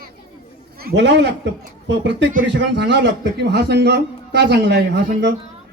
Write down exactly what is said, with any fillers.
बोलावं लागतं, प्रत्येक परीक्षकांना सांगावं लागतं की हा संघ का चांगला आहे, हा संघ